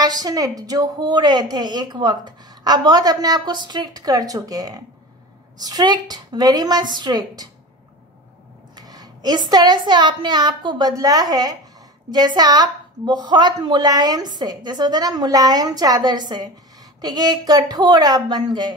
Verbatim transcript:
Passionate जो हो रहे थे एक वक्त, आप बहुत अपने आप को स्ट्रिक्ट कर चुके हैं, स्ट्रिक्ट, वेरी मच स्ट्रिक्ट। इस तरह से आपने आपको बदला है जैसे आप बहुत मुलायम से, जैसे होता है ना मुलायम चादर से, ठीक है, कठोर आप बन गए।